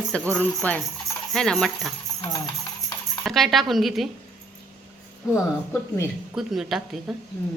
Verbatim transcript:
Mix करून पाय है ना मठ्ठा. काय टाकून घेते? कोथमीर कोथमीर टाकते का?